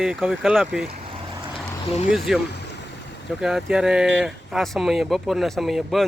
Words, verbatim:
કવિ કલાપીનું મ્યુઝિયમ, જોકે અત્યારે આ સમયે બપોરના સમયે બંધ